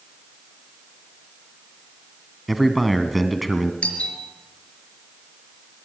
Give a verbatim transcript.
Every buyer then determines